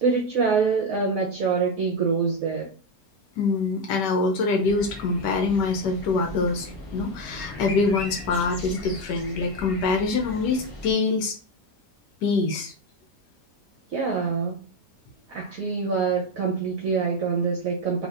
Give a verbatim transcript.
spiritual uh, maturity grows there. Mm, and I also reduced comparing myself to others. You know, everyone's path is different. Like comparison only steals peace. Yeah, actually, you are completely right on this. Like,